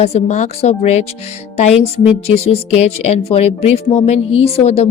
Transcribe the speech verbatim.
as the marks of rage, tying Smith Jessu's cage, and for a brief moment he saw the